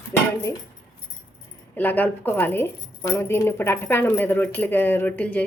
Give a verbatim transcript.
చూడండి ఇలా కలుపుకోవాలి. మనం దీన్ని ఇప్పుడు అట్టపానం మీద రొట్టెలు రొట్టెలు చేసి